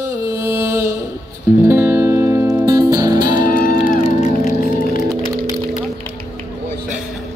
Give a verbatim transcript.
(no speech)